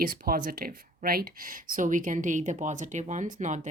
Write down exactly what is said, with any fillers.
is positive, right? So we can take the positive ones, not the